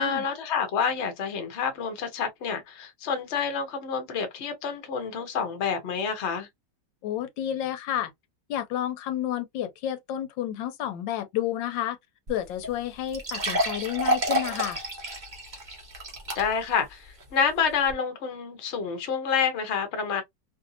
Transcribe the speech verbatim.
เออแล้วถ้าหากว่าอยากจะเห็นภาพรวมชัดๆเนี่ยสนใจลองคำนวณเปรียบเทียบต้นทุนทั้งสองแบบไหมอะคะโอ้ดีเลยค่ะอยากลองคำนวณเปรียบเทียบต้นทุนทั้งสองแบบดูนะคะเผื่อจะช่วยให้ตัดสินใจได้ง่ายขึ้นนะคะได้ค่ะน้ำบาดาลลงทุนสูงช่วงแรกนะคะประมาณ